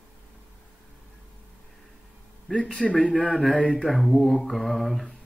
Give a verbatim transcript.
Miksi minä näitä huokaan?